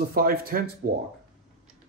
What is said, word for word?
The five tenths block.